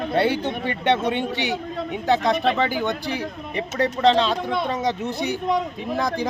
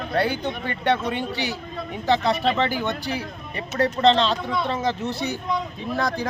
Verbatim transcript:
రైతు బిడ్డ గురించి ఇంత కష్టపడి వచ్చి ఎప్పుడెప్పుడైనా ఆతృతంగా చూసి తిన్నా తిన